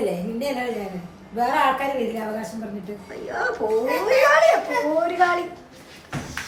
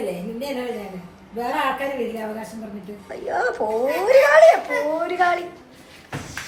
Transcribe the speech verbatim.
വേറെ ആൾക്കാർ വരില്ല അവകാശം പറഞ്ഞിട്ട്. അയ്യോ പോരുകാളി പോരുകാളി